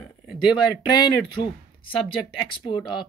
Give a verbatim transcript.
they were trained through subject expert of